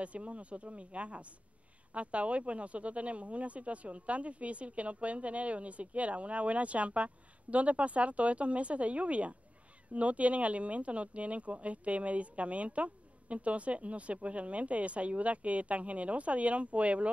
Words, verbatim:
Decimos nosotros migajas. Hasta hoy pues nosotros tenemos una situación tan difícil que no pueden tener ellos ni siquiera una buena champa donde pasar todos estos meses de lluvia. No tienen alimento, no tienen este, medicamentos. Entonces no sé pues realmente esa ayuda que tan generosa dieron pueblo.